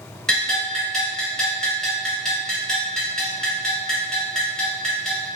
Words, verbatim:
(no speech)